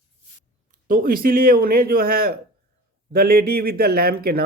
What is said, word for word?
तो इसीलिए उन्हें जो है the lady with the lamp के नाम